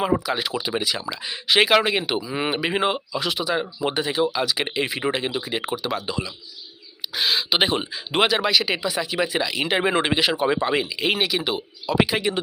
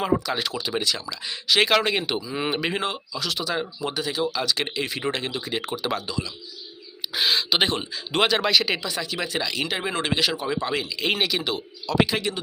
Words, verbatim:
মারফত কালেক্ট করতে পেরেছি আমরা। সেই কারণে কিন্তু বিভিন্ন অসুস্থতার মধ্যে থেকেও আজকের এই ভিডিওটা কিন্তু ক্রিয়েট করতে বাধ্য হলাম। তো দেখুন, দু হাজার বাইশে টেট পাস চাকরি প্রার্থীরা ইন্টারভিউ নোটিফিকেশন কবে পাবেন এই নিয়ে কিন্তু অপেক্ষায় কিন্তু